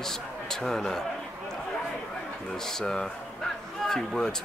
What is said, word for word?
Turner. There's uh, a few words